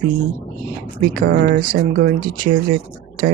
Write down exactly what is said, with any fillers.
because I'm going to choose it